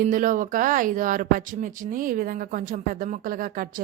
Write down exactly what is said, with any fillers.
ఇందులో ఒక ఐదు ఆరు పచ్చిమిర్చిని ఈ విధంగా కొంచెం పెద్ద ముక్కలుగా కట్